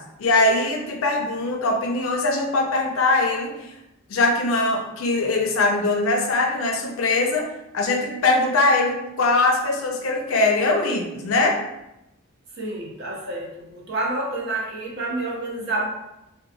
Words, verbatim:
E aí te pergunto, opiniões, a gente pode perguntar a ele, já que, não é, que ele sabe do aniversário, não é surpresa, a gente pergunta a ele quais as pessoas que ele quer, e amigos, né? Sim, tá certo. Eu tô anotando aqui para me organizar